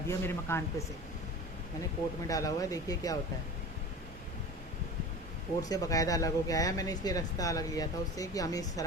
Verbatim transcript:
दिया मेरे मकान पे से मैंने कोर्ट में डाला हुआ है, देखिए क्या होता है। कोर्ट से बाकायदा अलग हो के आया, मैंने इसलिए रास्ता अलग लिया था उससे कि हमें